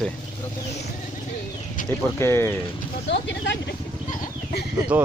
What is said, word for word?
Sí. Sí, porque... No todos tienen sangre. No todos.